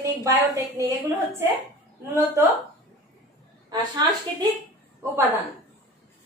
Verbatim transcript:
বায়োটেকনিক, এগুলো হচ্ছে মূলত সাংস্কৃতিক উপাদান।